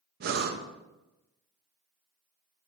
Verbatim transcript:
(no speech)